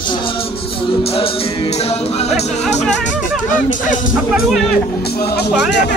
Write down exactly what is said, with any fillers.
Apa lu? Apa ni?